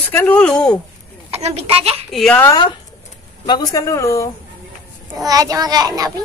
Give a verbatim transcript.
Baguskan dulu. Nobita aja? Iya. Baguskan dulu. Tuh aja maka Nabi.